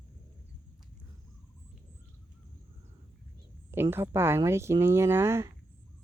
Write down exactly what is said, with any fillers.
เก่งเข้าป่ายังไม่ได้กินอย่างเงี้ยนะ